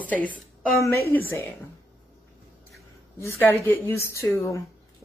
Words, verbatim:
tastes amazing. You just got to get used to